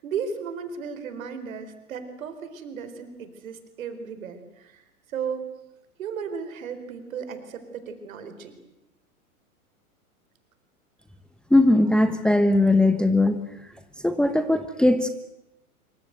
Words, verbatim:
These moments will remind us that perfection doesn't exist everywhere. So, humor will help people accept the technology. Mhm, that's very relatable. So, what about kids